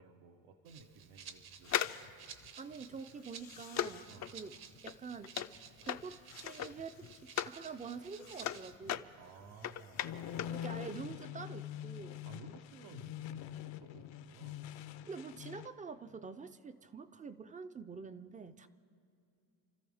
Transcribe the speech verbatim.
뭐 어떤 느낌 메뉴? 아니 저기 보니까 그 약간 고급진 헤드칩 하나 뭐 하나 생긴 것 같더라고. 아. 이게 아예 룸도 따로 있고. 근데 뭐 지나가다가 봐서 나도 사실 정확하게 뭘 하는지 모르겠는데